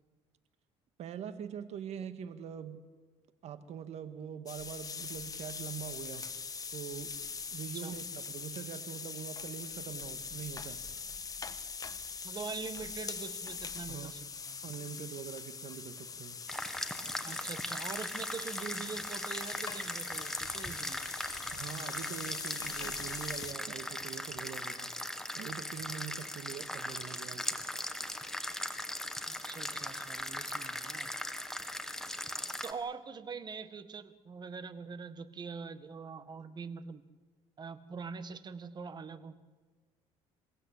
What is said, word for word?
पहला फीचर तो ये है कि मतलब आपको मतलब वो बार-बार मतलब चैट लंबा हो गया तो रिज़्यूम अच्छा। नहीं करना पड़ेगा, दूसरे चैट में मतलब वो आपका लिमिट खत्म ना हो नहीं होता। मतलब अनलिमिटेड कुछ भी कितना भी कर सकते हैं। अनलिमिटेड वगैरह कितना भी कर सकते हैं। अच्छा अच्छा और उसमें कुछ वीडियो फोटो ये तो जनरेट होती है कोई हाँ अभी तो ये दिल्ली वाली आ रही है तो ये तो बोला अभी तो तीन महीने तक के लिए कर देना लगा तो और कुछ भाई नए फ्यूचर वगैरह वगैरह जो कि और भी मतलब पुराने सिस्टम से थोड़ा अलग हो।